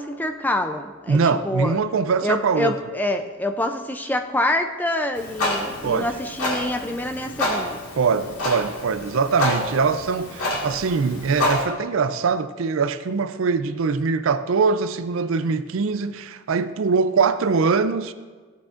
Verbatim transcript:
se intercalam. É, não, tipo, nenhuma conversa eu, com a outra. Eu, é, eu posso assistir a quarta e, e não assistir nem a primeira nem a segunda. Pode, pode, pode, exatamente. Elas são, assim, é, foi até engraçado, porque eu acho que uma foi de dois mil e quatorze, a segunda dois mil e quinze, aí pulou quatro anos,